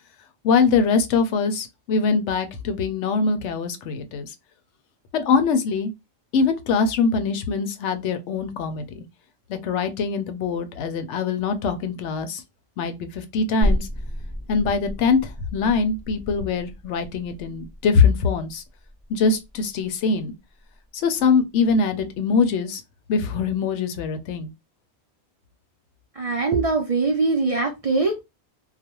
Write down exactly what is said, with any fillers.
while the rest of us, we went back to being normal chaos creators. But honestly, even classroom punishments had their own comedy. Like writing in the board, as in, I will not talk in class, might be fifty times, and by the tenth line, people were writing it in different fonts just to stay sane. So some even added emojis before emojis were a thing. And the way we reacted,